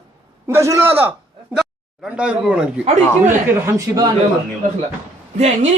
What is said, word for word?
انت شنو هذا؟ രണ്ടായിരം രൂപ എനിക്ക്.